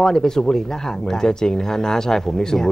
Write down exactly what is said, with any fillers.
พ่อเนี่ยไปสูบบุหรี่หน้าห่างกันเหมือนจะจริงนะฮะน้าชายผมนี่สูบ